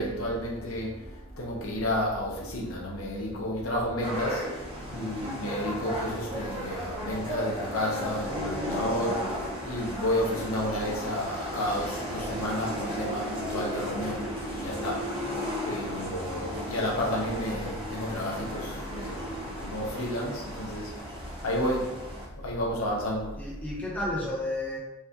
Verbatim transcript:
Eventualmente tengo que ir a, a oficina, ¿no? Me dedico, yo trabajo en ventas y me dedico pues, este, a ventas de la casa, computador, y voy a oficina una vez a, a cada dos semanas, me llama mensual de reunión y ya está. Eh, y a la par también me tengo trabajitos como freelance, entonces ahí voy, ahí vamos avanzando. ¿Y, y qué tal eso de